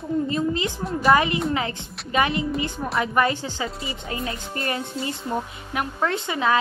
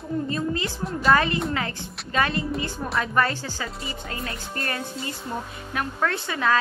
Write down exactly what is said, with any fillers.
Kung yung mismong galing na galing mismo advices sa tips ay na-experience mismo ng personal